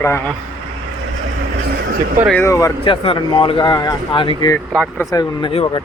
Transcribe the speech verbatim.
ఇక్కడ చెప్పారు ఏదో వర్క్ చేస్తున్నారండి మామూలుగా. ఆయనకి ట్రాక్టర్స్ అవి ఉన్నాయి. ఒక